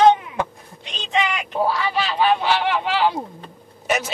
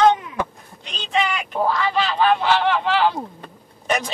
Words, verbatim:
Vízek! That's